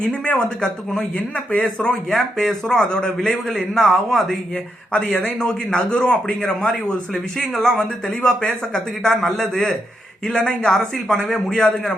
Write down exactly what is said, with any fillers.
இனிமே வந்து கற்றுக்கணும். என்ன பேசுகிறோம், ஏன் பேசுகிறோம், அதோட விளைவுகள் என்ன ஆகும், அது அது எதை நோக்கி நகரும் அப்படிங்கிற மாதிரி ஒரு சில விஷயங்கள்லாம் வந்து தெளிவாக பேச கற்றுக்கிட்டா நல்லது. இல்லைன்னா இங்கே அரசியல் பண்ணவே முடியாதுங்கிற